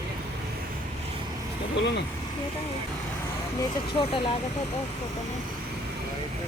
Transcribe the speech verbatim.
बोलो ना, ये तो छोटा लागत होता उसको तो